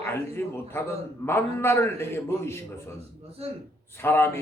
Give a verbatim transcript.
알지 못하던 만나를 내게 먹이신 것은 사람이